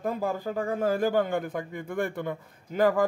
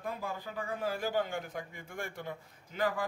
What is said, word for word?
বারোশো টাকা না হলে বাঙালি চাকরি দিতে যাইতো না।